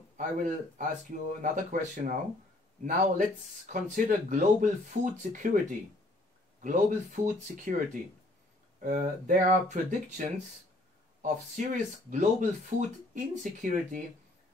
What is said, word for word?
I will ask you another question now. Now let's consider global food security. Global food security. Uh, there are predictions of serious global food insecurity